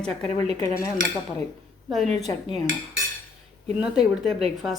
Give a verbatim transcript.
ചക്കരവള്ളിക്കിഴങ്ങ് എന്നൊക്കെ പറയും. അതിനൊരു ചട്നിയാണ്. ഇന്നത്തെ ഇവിടുത്തെ ബ്രേക്ക്ഫാസ്റ്റ്